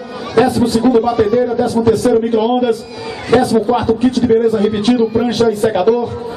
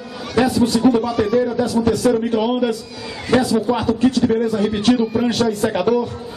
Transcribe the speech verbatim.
décimo segundo batedeira, décimo terceiro micro-ondas, décimo quarto kit de beleza repetido, prancha e secador,